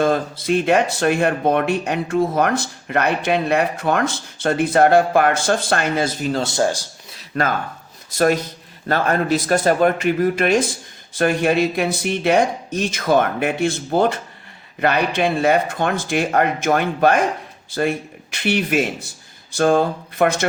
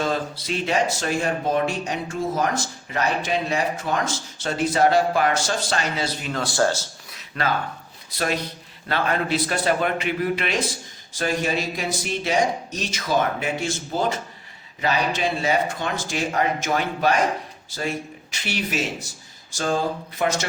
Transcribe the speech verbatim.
Uh, see that, so here body and two horns, right and left horns. So these are the parts of sinus venosus. Now, so now I will discuss about tributaries. So here you can see that each horn, that is both right and left horns, they are joined by so three veins. So first of